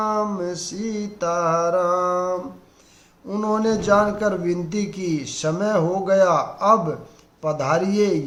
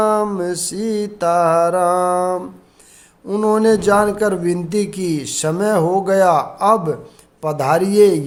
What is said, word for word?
सीताराम। उन्होंने जानकर विनती की, समय हो गया, अब पधारिए।